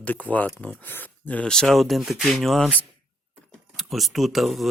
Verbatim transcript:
адекватно. Ще один такий нюанс. Ось тут в